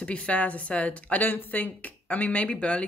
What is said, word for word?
to be fair, as I said, I don't think, I mean, maybe Burnley